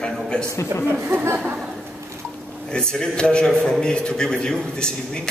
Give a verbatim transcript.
I know best. It's a real pleasure for me to be with you this evening.